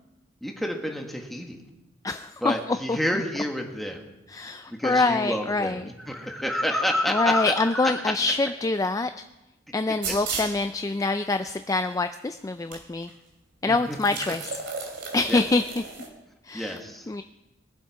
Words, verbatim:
You could have been in Tahiti, but you're here with them because you Right, love them. right. Right, I'm going I should do that and then rope them into, "Now you gotta sit down and watch this movie with me." And, "Oh, it's my choice." Yes. Yes.